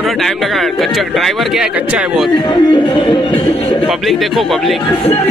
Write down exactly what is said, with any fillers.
थोड़ा टाइम लगा है, कच्चा ड्राइवर क्या है, कच्चा है बहुत। पब्लिक देखो पब्लिक।